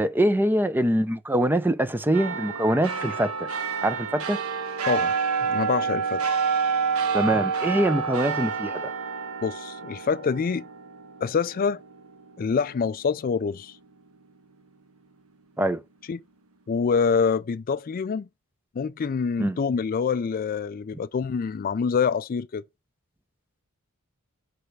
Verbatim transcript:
ايه هي المكونات الاساسيه المكونات في الفته؟ عارف الفته؟ طبعا، انا بعشق الفتة. تمام، ايه هي المكونات اللي فيها بقى؟ بص، الفتة دي اساسها اللحمة والصلصة والرز. ايوه. ماشي. وبيتضاف ليهم ممكن امم توم، اللي هو ال- اللي بيبقى توم معمول زي عصير كده.